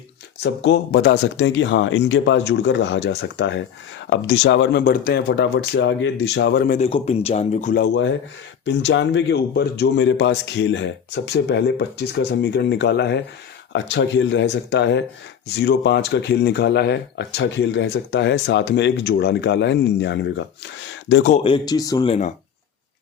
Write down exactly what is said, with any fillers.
सबको बता सकते हैं कि हाँ इनके पास जुड़कर रहा जा सकता है। अब दिशावर में बढ़ते हैं फटाफट से आगे। दिशावर में देखो पंचानवे खुला हुआ है। पंचानवे के ऊपर जो मेरे पास खेल है, सबसे पहले पच्चीस का समीकरण निकाला है, अच्छा खेल रह सकता है। जीरो पाँच का खेल निकाला है, अच्छा खेल रह सकता है। साथ में एक जोड़ा निकाला है निन्यानवे का। देखो एक चीज़ सुन लेना,